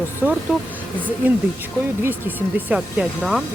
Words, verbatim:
сорту з індичкою, двісті сімдесят п'ять грам.